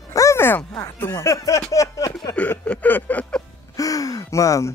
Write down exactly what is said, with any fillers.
É mesmo? Ah, toma. Mano,